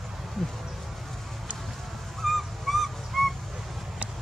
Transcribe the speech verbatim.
(no speech)